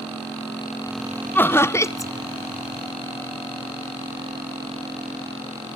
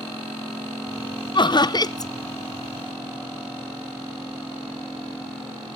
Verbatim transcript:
What?